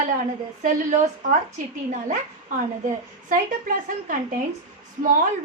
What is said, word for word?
ஆனது, cellulose or chitin ஆனது. Cytoplasm contains small